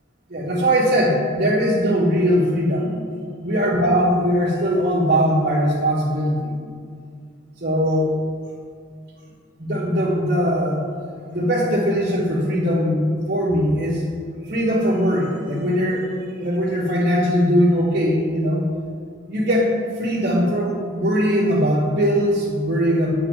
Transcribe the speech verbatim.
Yeah, that's why I said there is no real freedom. We are bound. We are still all bound by responsibility. So the the the the best definition for freedom for me is freedom from worry. Like when you're like when you're financially doing okay, you know, you get freedom from worrying about bills, worrying